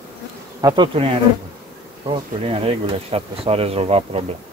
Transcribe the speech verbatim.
A totul e în regulă. Totul e în regulă și atât s-a rezolvat problema.